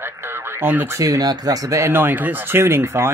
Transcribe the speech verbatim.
on the tuner, because that's a bit annoying, because it's tuning fine.